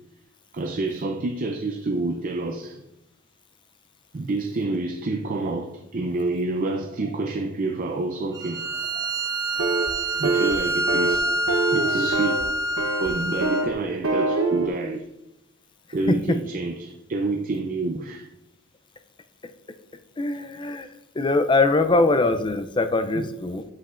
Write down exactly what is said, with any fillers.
Because uh, some teachers used to tell us this thing will still come out in your university question paper or something. I feel like it is it is real. But by the time I entered school, guy, everything changed. Everything new. You know, I remember when I was in secondary school.